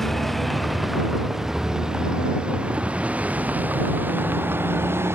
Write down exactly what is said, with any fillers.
(no speech)